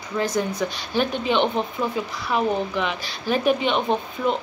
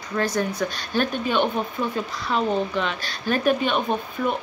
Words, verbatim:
presence. Let there be an overflow of your power, oh God. Let there be an overflow